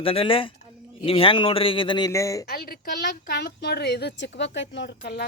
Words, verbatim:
ದಂಡಲೆ ನೀವು ಹೆಂಗೆ ನೋಡ್ರಿ ಈಗ ಇದನ್ನ ಇಲ್ಲಿ ಅಲ್ರಿ ಕಲ್ಲಾಗ ಕಾಣುತ್ತೆ ನೋಡ್ರಿ ಇದು ಚಿಕ್ಕಬಕ್ಕೈತೆ ನೋಡ್ರಿ ಕಲ್ಲಾಗ